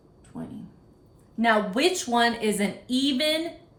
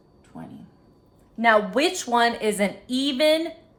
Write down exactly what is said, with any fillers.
twenty. Now, which one is an even